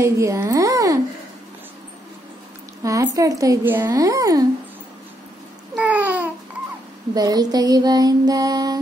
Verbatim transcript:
ಇದೆಯಾ? ಆಟ ಆಡ್ತಾ ಇದೆಯಾ? ಬೆರಳು ತೆಗಿ ಬಾಯಿಂದ.